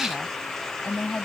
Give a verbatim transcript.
and they had